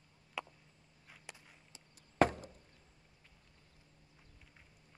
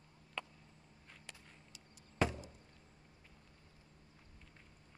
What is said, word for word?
(no speech)